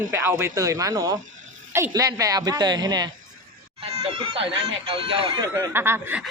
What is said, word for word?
ไปเอาใบเตยมาหนูแล่นไปเอาใบเตยให้แน่เดี๋ยวคุณต่อยหน้าแหกเอายอด